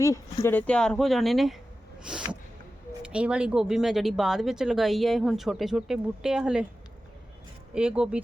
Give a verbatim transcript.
ਜਿਹੜੇ ਤਿਆਰ ਹੋ ਜਾਣੇ ਨੇ। ਇਹ ਵਾਲੀ ਗੋਭੀ ਮੈਂ ਜਿਹੜੀ ਬਾਅਦ ਵਿੱਚ ਲਗਾਈ ਹੈ, ਹੁਣ ਛੋਟੇ ਛੋਟੇ ਬੂਟੇ ਆ ਹਲੇ। ਇਹ ਗੋਭੀ